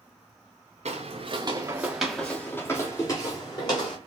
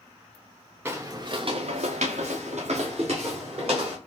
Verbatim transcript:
(no speech)